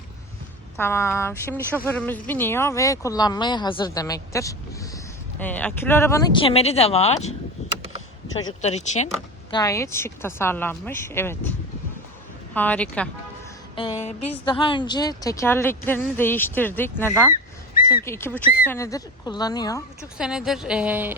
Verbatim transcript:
Tamam. Şimdi şoförümüz biniyor ve kullanmaya hazır demektir. Ee, akülü arabanın kemeri de var. Çocuklar için. Gayet şık tasarlanmış. Evet. Harika. Ee, biz daha önce tekerleklerini değiştirdik. Neden? Çünkü iki buçuk senedir kullanıyor. Bir buçuk senedir e,